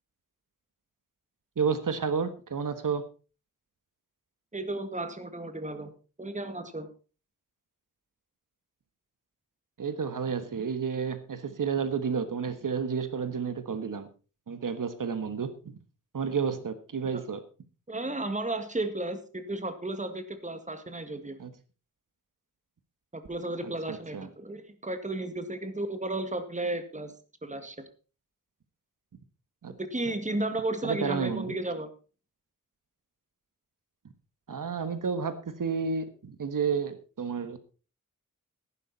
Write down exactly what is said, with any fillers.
কি অবস্থা সাগর, কেমন আছো? এই তো বন্ধু আছি মোটামুটি ভালো। তুমি কেমন আছো? এই তো ভালোই আছি। এই যে এসএসসি রেজাল্ট তো দিলো, তোমার এসএসসি রেজাল্ট জিজ্ঞেস করার জন্য তো কল দিলাম। আমি তো এ প্লাস পেলাম বন্ধু। তোমার কি অবস্থা, কি পাইছো? আহ, আমারও আসছে প্লাস, কিন্তু সবগুলো সাবজেক্টে প্লাস আসে নাই যদিও। আচ্ছা সবগুলো সাবজেক্টে প্লাস আচ্ছা আসে নাই আচ্ছা। বন্ধু, ওই কয়েকটা তো মিস গেছে, কিন্তু ওভারঅল সব মিলায় প্লাস চলে আসছে। তো কি আচ্ছা চিন্তা ভাবনা করছো তাহলে নাকি প্যারা সামনে নাই কোন বন্ধু। দিকে যাবা? আহ আমি তো ভাবতেছি, এই যে তোমার